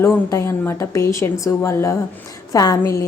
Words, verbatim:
ఉంటాయి అన్నమాట. పేషెంట్స్ వాళ్ళ ఫ్యామిలీ